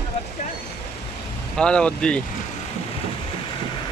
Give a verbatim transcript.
هذا ودي